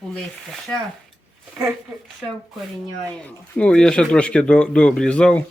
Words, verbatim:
у листя. Ще, ще вкоріняємо. Ну, я ще трошки до, дообрізав.